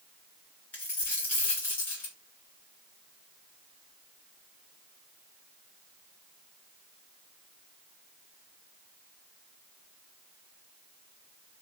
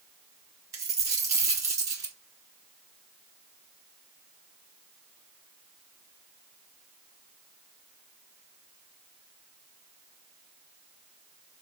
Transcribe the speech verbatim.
(no speech)